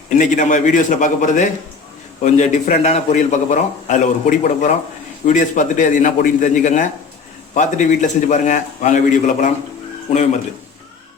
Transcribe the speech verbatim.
இன்றைக்கி நம்ம வீடியோஸில் பார்க்க போகிறது கொஞ்சம் டிஃப்ரெண்ட்டான பொரியல் பார்க்க போகிறோம். அதில் ஒரு பொடி போட போகிறோம். வீடியோஸ் பார்த்துட்டு அது என்ன பொடின்னு தெரிஞ்சுக்கோங்க. பார்த்துட்டு வீட்டில் செஞ்சு பாருங்கள். வாங்க வீடியோக்குள்ளே போகலாம். உணவு மருந்து